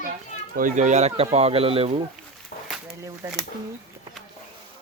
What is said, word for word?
ওই যে আর একটা পাওয়া গেল লেবু, লেবুটা দেখি।